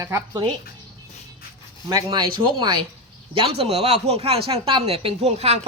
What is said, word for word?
นะครับตัวนี้แม็กใหม่โชคใหม่ย้ำเสมอว่าพ่วงข้างช่างตั้มเนี่ยเป็นพ่วงข้าง